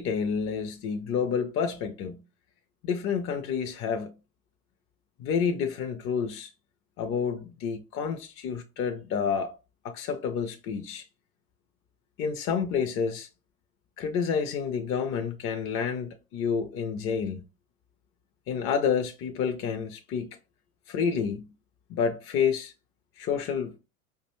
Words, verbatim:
Detail is the global perspective. Different countries have very different rules about the constituted uh, acceptable speech. In some places, criticizing the government can land you in jail. In others, people can speak freely but face social